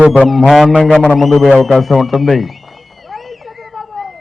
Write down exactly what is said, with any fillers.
బ్రహ్మాండంగా మన ముందు పోయే అవకాశం ఉంటుంది.